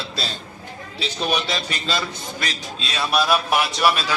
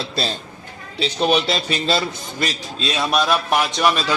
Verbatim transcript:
सकते हैं, इसको बोलते हैं फिंगर विथ। ये हमारा पांचवा मेथड